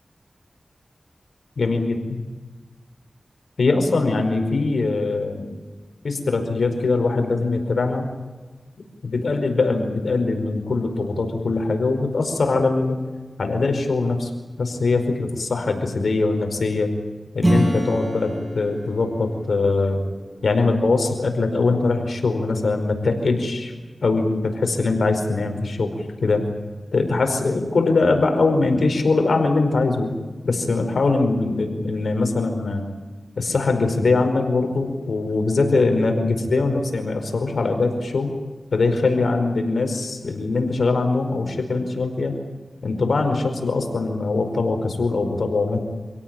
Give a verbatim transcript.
جميل جدا. هي اصلا يعني في آه، في استراتيجيات كده الواحد لازم يتبعها، بتقلل بقى بتقلل من كل الضغوطات وكل حاجه، وبتاثر على ال- على اداء الشغل نفسه. بس هي فكره الصحه الجسديه والنفسيه، ان انت تقعد بقى ت- تظبط آه، يعني ما تبوظش اكلك، او انت رايح الشغل مثلا ما تتقلش قوي فتحس ان انت عايز تنام في الشغل كده. ت- تحس كل ده بقى اول ما ينتهي الشغل بقى اعمل اللي انت عايزه. بس حاول ان إن مثلا الصحة الجسدية عندك برضه، وبالذات إن الجسدية والنفسية ما يأثروش على أدائك في الشغل. فده يخلي عند الناس اللي أنت شغال عندهم أو الشركة اللي أنت شغال فيها انطباع إن الشخص ده أصلا هو بطبعه كسول أو بطبعه